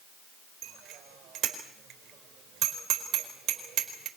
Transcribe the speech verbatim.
(no speech)